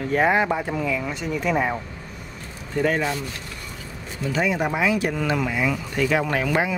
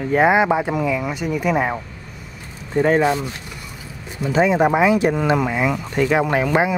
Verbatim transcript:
giá ba trăm ngàn nó sẽ như thế nào. Thì đây là mình thấy người ta bán trên mạng, thì cái ông này ông bán